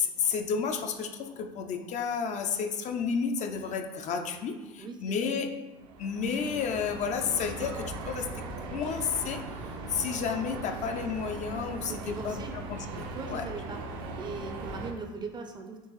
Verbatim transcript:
C c'est dommage parce que je trouve que pour des cas assez extrêmes, limite, ça devrait être gratuit, Oui, c'est vrai. mais mais heu, voilà, ça veut dire que tu peux rester coincé si jamais tu as pas les moyens ou si C'est tu es pas financier, bien c'est à renseigné. cause de ouais. ça départ et ton mari ne voulait pas sans doute?